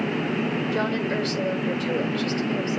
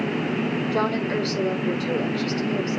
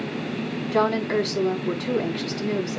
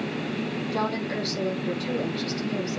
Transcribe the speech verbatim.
John and Ursula were too anxious to move,